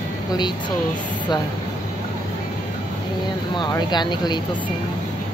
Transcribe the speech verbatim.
lettuce. Ayan, mga organic lettuce.